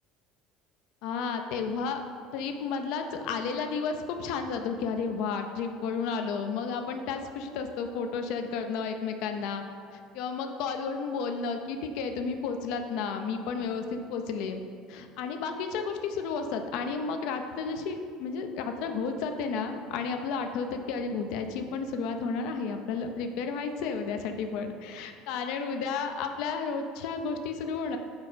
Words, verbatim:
हां, तेव्हा ट्रिपमधलाच आलेला दिवस खूप छान जातो, की "अरे वाह! ट्रिपवरून आलो." मग आपण त्याच खुशीत असतो. फोटो शेअर करणं एकमेकांना किंवा मग कॉलवरून बोलणं, की "ठीक आहे, तुम्ही पोहोचलात ना? मी पण व्यवस्थित पोहोचले." आणि बाकीच्या गोष्टी सुरू असतात आणि मग रात्र जशी म्हणजे रात्र होत जाते ना आणि आपल्याला आठवतं, की अरे उद्याची पण सुरुवात होणार आहे. आपल्याला प्रिपेअर व्हायचं आहे उद्यासाठी पण. कारण उद्या आपल्या रोजच्या गोष्टी सुरू होणार.